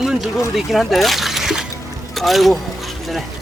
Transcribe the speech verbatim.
먹는 즐거움도 있긴 한데. 아이고, 힘드네.